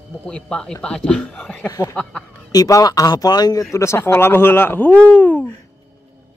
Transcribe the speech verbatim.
buku I P A I P A aja. I P A mah apa lagi udah sekolah baheula. Huh.